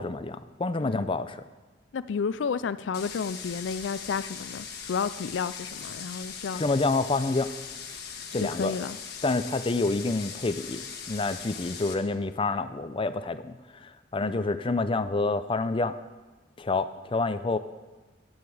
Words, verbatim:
芝麻酱，光芝麻酱不好吃。那比如说我想调个这种碟，那应该加什么呢？主要底料是什么？然后需要芝麻酱和花生酱这两个，但是它得有一定配比。那具体就是人家秘方了，我我也不太懂。反正就是芝麻酱和花生酱调调完以后，